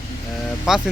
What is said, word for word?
পাঁচ